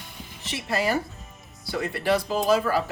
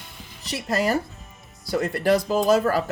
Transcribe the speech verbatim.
sheet pan. So if it does boil over, I've got